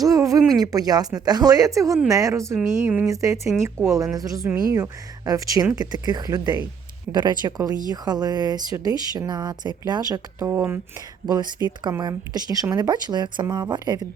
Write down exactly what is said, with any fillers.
Можливо, ви мені поясните, але я цього не розумію. Мені здається, ніколи не зрозумію вчинки таких людей. До речі, коли їхали сюди, ще на цей пляжик, то були свідками, точніше, ми не бачили, як сама аварія